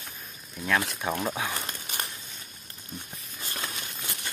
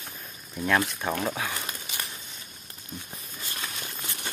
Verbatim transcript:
thì nhằm sẽ thỏng đó.